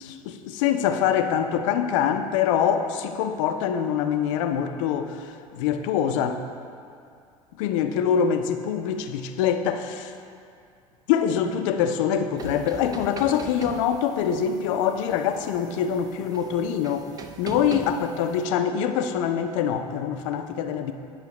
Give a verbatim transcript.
senza fare tanto cancan, però si comporta in una maniera molto virtuosa. Quindi anche loro mezzi pubblici, bicicletta, sono tutte persone che potrebbero... Ecco, una cosa che io noto, per esempio, oggi i ragazzi non chiedono più il motorino. Noi a quattordici anni, io personalmente no, ero una fanatica della bici.